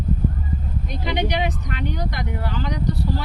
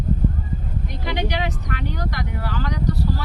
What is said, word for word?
এখানে যারা স্থানীয় তাদের, আমাদের তো সময়